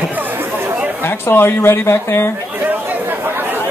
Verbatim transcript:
Axel, are you ready back there?